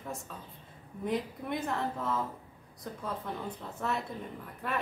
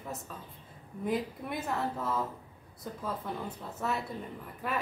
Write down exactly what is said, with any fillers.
Pass auf, mit Gemüseanbau, Support von unserer Seite mit Mark